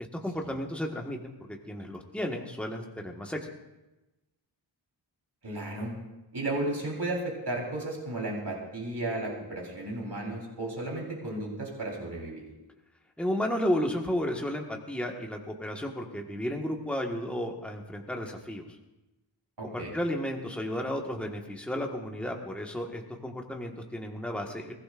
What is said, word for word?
Estos comportamientos se transmiten porque quienes los tienen suelen tener más éxito. Claro. ¿Y la evolución puede afectar cosas como la empatía, la cooperación en humanos o solamente conductas para sobrevivir? En humanos la evolución favoreció la empatía y la cooperación porque vivir en grupo ayudó a enfrentar desafíos. Ok, Compartir alimentos o ayudar a otros benefició a la comunidad, por eso estos comportamientos tienen una base